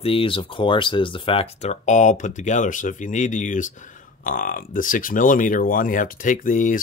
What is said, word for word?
these, of course, is the fact that they're all put together. So if you need to use um, the six millimeter one, you have to take these,